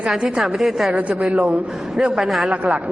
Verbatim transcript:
การที่ทางประเทศไทยเราจะไปลงเรื่องปัญหาหลักๆ